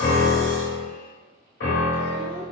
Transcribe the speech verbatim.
(no speech)